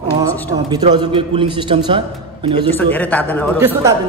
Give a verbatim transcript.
भित्र हजुरको cooling system छ अनि हजुरको धेरै तात्दैन, त्यसको तात्दैन।